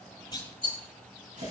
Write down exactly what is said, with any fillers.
(no speech)